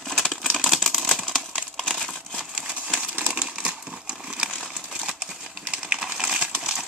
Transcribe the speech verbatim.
(no speech)